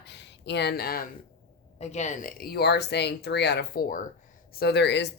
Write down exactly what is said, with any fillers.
And, um, again, you are saying three out of four. So there is